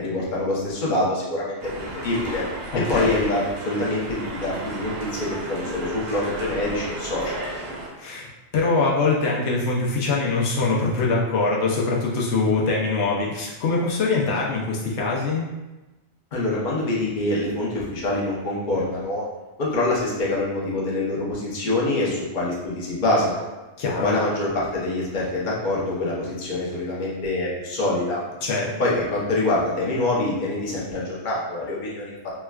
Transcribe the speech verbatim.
di portare allo stesso dato sicuramente è compatibile, e poi è solitamente di notizie che trovi solo su blog generici e social. Però a volte anche le fonti ufficiali non sono proprio d'accordo, soprattutto su temi nuovi. Come posso orientarmi in questi casi? Allora, quando vedi che le fonti ufficiali non concordano, controlla se spiegano il motivo delle loro posizioni e su quali studi si basano. Chiaro. Poi la maggior parte degli esperti è d'accordo, quella posizione solitamente è più solida. Certo. Poi per quanto riguarda temi nuovi, teniti sempre aggiornato, le opinioni